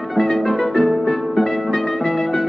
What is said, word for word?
(no speech)